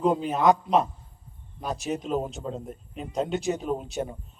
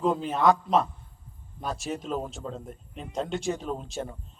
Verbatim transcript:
ఇగో మీ ఆత్మ నా చేతిలో ఉంచబడింది, నేను తండ్రి చేతిలో ఉంచాను.